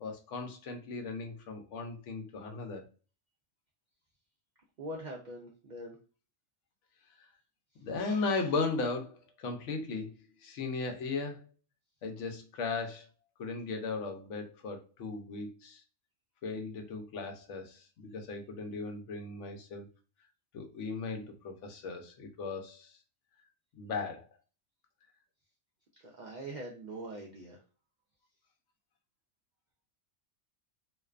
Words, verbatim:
was constantly running from one thing to another. What happened then? Then I burned out completely. Senior year, I just crashed, couldn't get out of bed for two weeks, failed two classes because I couldn't even bring myself to email to professors. It was bad. I had no idea.